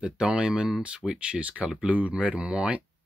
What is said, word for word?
the diamond, which is coloured blue and red and white,